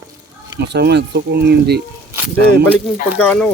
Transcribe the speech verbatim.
Masama ito kung hindi. Hindi, balik mo pagka ano.